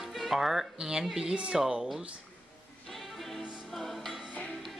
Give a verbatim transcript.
R and B Souls.